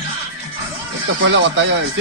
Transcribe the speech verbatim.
Esta fue la batalla del